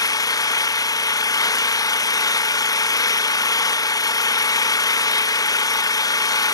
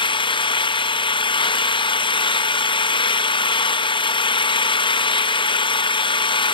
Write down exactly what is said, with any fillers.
(no speech)